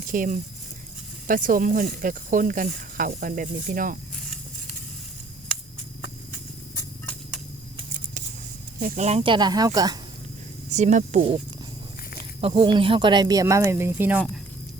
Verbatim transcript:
เค็มผสมคนกับคนกันเข้ากันแบบนี้พี่น้องหลังจากนั้นเฮาก็สิมาปลูกมะฮุงนี่เฮาก็ได้เบี้ยมาแบบนี้พี่น้อง